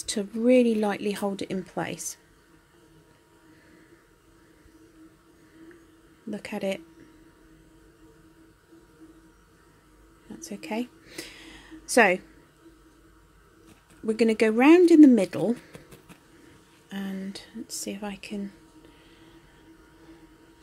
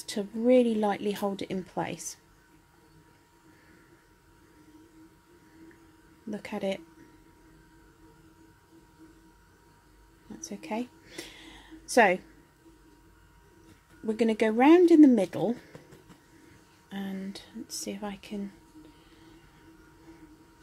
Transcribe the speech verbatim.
to really lightly hold it in place. Look at it. That's okay. So we're going to go round in the middle, and let's see if I can